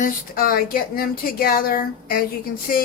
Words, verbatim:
Just uh, getting them together. As you can see,